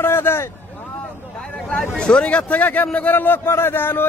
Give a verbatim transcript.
দেয় শরীয়ত থেকে কেমনে করে লোক পাঠায় দেন।